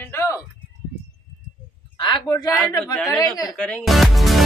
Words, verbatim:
आग बुझ जाए तो फिर करेंगे